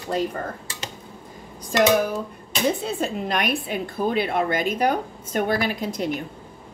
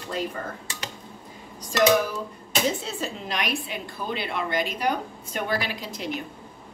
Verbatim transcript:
flavor. So this is nice and coated already though, so we're going to continue.